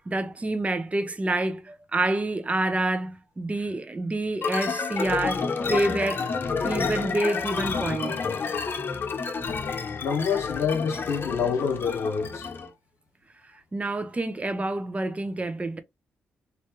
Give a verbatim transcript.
The key metrics like I R R, D, DSCR, payback, even break-even point. Numbers then speak louder than words. Now think about working capital.